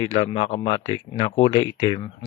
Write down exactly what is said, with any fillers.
nila makamatic na kulay itim